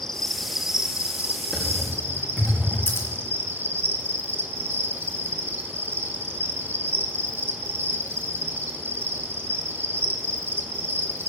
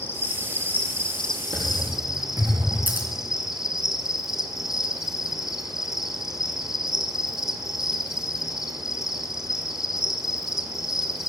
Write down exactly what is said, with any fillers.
(no speech)